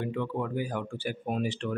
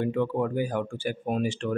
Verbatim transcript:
Going to talk about way how to check phone storage.